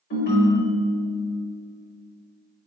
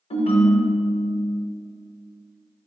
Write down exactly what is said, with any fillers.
(no speech)